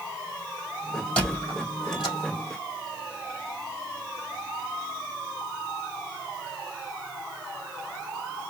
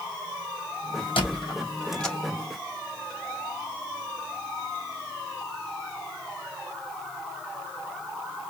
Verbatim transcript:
(no speech)